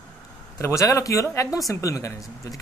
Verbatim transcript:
তাহলে বোঝা গেল কি হলো, একদম সিম্পল মেকানিজম। যদি